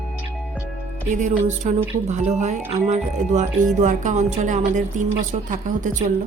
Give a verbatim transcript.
এদের অনুষ্ঠানও খুব ভালো হয়। আমার এই দ্বারকা অঞ্চলে আমাদের তিন বছর থাকা হতে চললো।